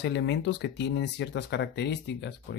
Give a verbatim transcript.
elementos que tienen ciertas características. Por